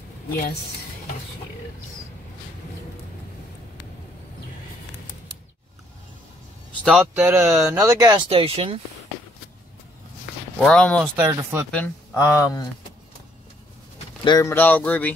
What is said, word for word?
Yes, yes she is. Stopped at uh, another gas station. We're almost there to flipping. Um, there, my dog Ruby.